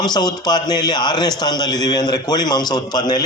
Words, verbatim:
ಮಾಂಸ ಉತ್ಪಾದನೆಯಲ್ಲಿ ಆರನೇ ಸ್ಥಾನದಲ್ಲಿದ್ದೀವಿ. ಅಂದರೆ ಕೋಳಿ ಮಾಂಸ ಉತ್ಪಾದನೆಯಲ್ಲಿ